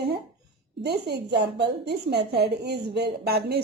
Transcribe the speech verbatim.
हैं this example this method is बाद में